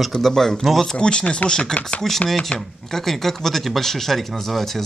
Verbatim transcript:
Немножко добавим. Ну вот скучные, слушай, как скучные эти, как, как вот эти большие шарики называются?